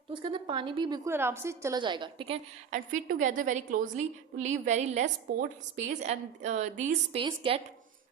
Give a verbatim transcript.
तो उसके अंदर पानी भी बिल्कुल आराम से चला जाएगा, ठीक है। And fit together very closely to leave very less pour space and these space gate